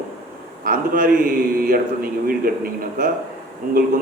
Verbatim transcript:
அந்த மாதிரி இடத்துல நீங்கள் வீடு கட்டினீங்கன்னாக்கா உங்களுக்கு